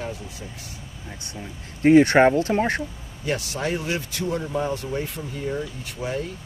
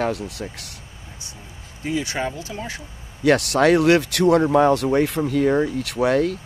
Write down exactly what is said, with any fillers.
two thousand six. Excellent. Do you travel to Marshall? Yes, I live two hundred miles away from here each way.